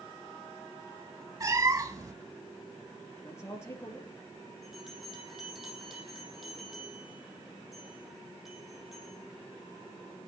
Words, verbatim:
Let's all take a look.